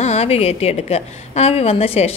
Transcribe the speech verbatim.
ആവി കയറ്റിയെടുക്കുക. ആവി വന്ന ശേഷം